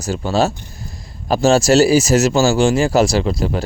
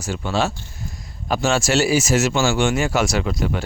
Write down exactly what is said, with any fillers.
গাছের পোনা। আপনারা চাইলে এই সাইজের পোনাগুলো নিয়ে কালচার করতে পারেন।